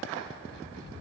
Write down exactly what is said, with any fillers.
(no speech)